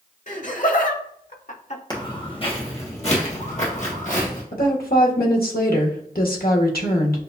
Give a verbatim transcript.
About five minutes later, this guy returned.